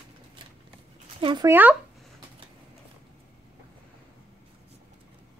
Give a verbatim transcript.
Now for y'all.